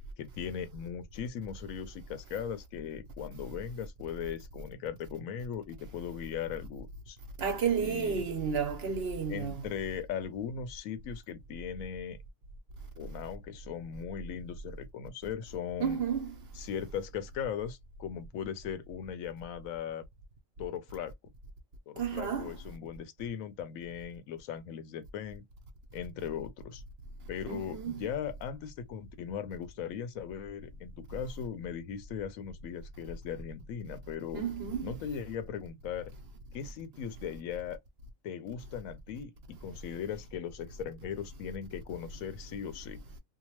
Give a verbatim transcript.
que tiene muchísimos ríos y cascadas que cuando vengas puedes comunicarte conmigo y te puedo guiar a algunos. Ay, qué Y lindo, qué lindo. entre algunos sitios que tiene Bonao que son muy lindos de reconocer son Ujú. ciertas cascadas, como puede ser una llamada Toro Flaco. Toro Flaco Ajá. es un buen destino, también Los Ángeles de Pen, entre otros. Pero Ujú. ya antes de continuar, me gustaría saber, en tu caso, me dijiste hace unos días que eras de Argentina, pero Ujú. no te llegué a preguntar qué sitios de allá te gustan a ti y consideras que los extranjeros tienen que conocer sí o sí.